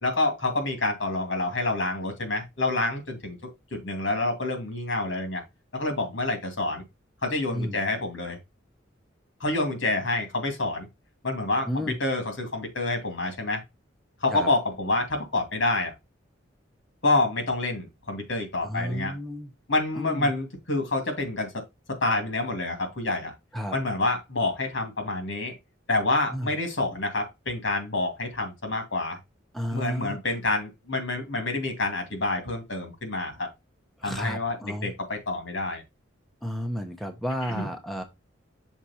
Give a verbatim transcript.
แล้วก็เขาก็มีการต่อรองกับเราให้เราล้างรถใช่ไหมเราล้างจนถึงจุดจุดหนึ่งแล้วแล้วเราก็เริ่มงี่เง่าแล้วอย่างเงี้ยเราก็เลยบอกเมื่อไหร่จะสอนเขาจะโยนกุญแจอืมให้ผมเลยเขาโยนกุญแจให้เขาไม่สอนมันเหมือนว่าคอืมอมพิวเตอร์เขาซื้อคอมพิวเตอร์ให้ผมมาใช่ไหมเขาก็บอกกับครับผมว่าถ้าประกอบไม่ได้อะก็ไม่ต้องเล่นคอมพิวเตอร์อีกต่ออ๋ไปอะไรเงี้ยอมันอืมมันมันคือเขาจะเป็นกันสสไตล์เป็นเนี้ยหมดเลยอะครับผู้ใหญ่อะครับมันเหมือนว่าบอกให้ทำประมาณนี้แต่ว่าไม่ได้อาสอนนะครับเป็นการบอกให้ทำเสียมากกว่าอาเหมือนเหมือนเป็นการมันมันมันไม่ได้มีการอธิบายเพิ่มเติมขึ้นมาอะครับคทำให้รับว่าอ๋อเด็กๆเขาไปต่อไม่ได้ อาเหมือนกับว่าเอ่อ